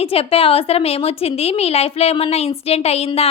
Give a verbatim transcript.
చెప్పే అవసరం ఏమొచ్చింది? మీ లైఫ్లో ఏమన్నా ఇన్సిడెంట్ అయ్యిందా?